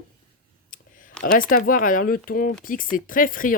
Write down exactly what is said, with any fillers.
Reste à voir. Alors le ton Pix est très friand.